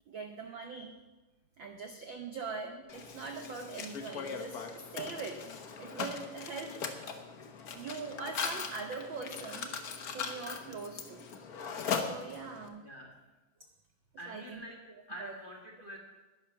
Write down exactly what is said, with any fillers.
get the money and just enjoy. It's not about enjoying, just save it. It will help you or some other person whom you are close to. So yeah, Yeah. so I I feel think like I wanted to